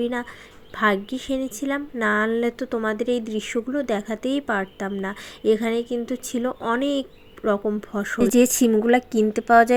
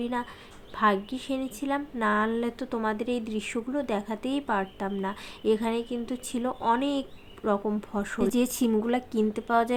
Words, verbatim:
না, ভাগ্যিস এনেছিলাম, না আনলে তো তোমাদের এই দৃশ্যগুলো দেখাতেই পারতাম না। এখানে কিন্তু ছিল অনেক রকম ফসল, যে সিমগুলো কিনতে পাওয়া যায়